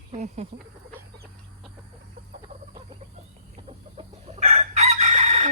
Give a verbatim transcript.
(no speech)